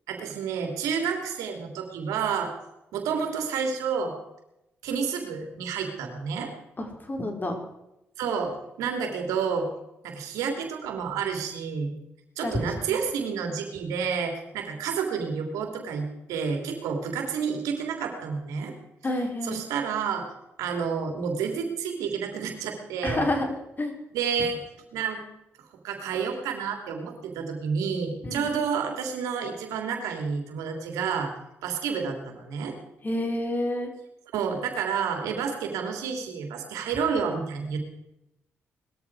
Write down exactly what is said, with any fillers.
私ね、中学生の時は、もともと最初、テニス部に入ったのね。あ、そうなんだ。そう。なんだけど、なんか日焼けとかもあるし、ちょっと夏休みの時期で、なんか家族に旅行とか行って、結構部活に行けてなかったのね。はいはい。そしたら、あの、もう全然ついていけなくなっちゃって、で、なんか他変えようかなって思ってた時に、ちょうどうん。私の一番仲いい友達がバスケ部だったのね。へえ。そう、だから、え、バスケ楽しいし、バスケ入ろうよ、みたいに言って